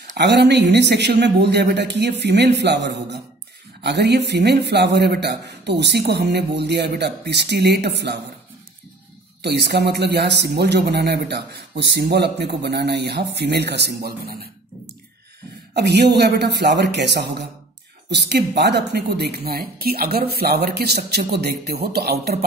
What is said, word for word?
अगर हमने यूनिसेक्सुअल में बोल दिया बेटा कि ये फीमेल फ्लावर होगा, अगर ये फीमेल फ्लावर है बेटा तो उसी को हमने बोल दिया है बेटा पिस्टिलेट फ्लावर। तो इसका मतलब यहाँ सिंबल जो बनाना है बेटा वो सिंबल अपने को बनाना है, यहाँ फीमेल का सिंबल बनाना है। अब ये हो गया बेटा फ्लावर कैसा होगा। उसके बाद अपने को देखना है कि अगर फ्लावर के स्ट्रक्चर को देखते हो तो आउटर